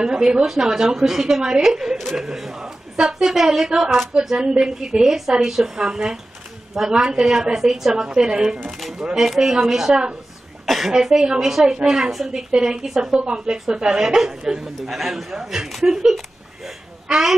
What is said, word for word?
मैं बेहोश ना हो जाऊं खुशी के मारे। सबसे पहले तो आपको जन्मदिन की ढेर सारी शुभकामनाएं। भगवान करे आप ऐसे ही चमकते रहे, ऐसे ही हमेशा ऐसे ही हमेशा इतने हैंडसम दिखते रहे कि सबको कॉम्प्लेक्स होता रहे।